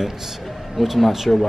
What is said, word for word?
which I'm not sure why.